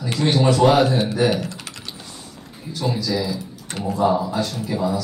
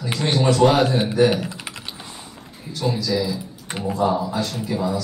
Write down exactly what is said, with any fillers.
기분이 정말 좋아야 되는데 좀 이제 뭔가 아쉬운 게 많아서